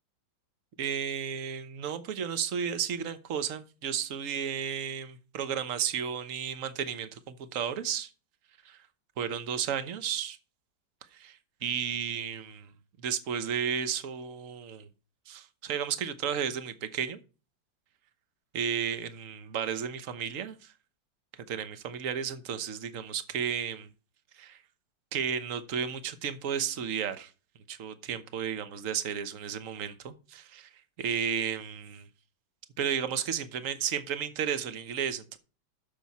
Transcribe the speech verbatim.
Eh, no, pues yo no estudié así gran cosa. Yo estudié programación y mantenimiento de computadores. Fueron dos años y después de eso, o sea, digamos que yo trabajé desde muy pequeño eh, en bares de mi familia, que tenía mis familiares, entonces digamos que, que no tuve mucho tiempo de estudiar, mucho tiempo, digamos, de hacer eso en ese momento. Em, pero digamos que simplemente, siempre me interesó el inglés.